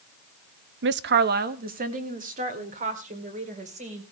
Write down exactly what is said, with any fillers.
Miss Carlyle, descending in the startling costume the reader has seen,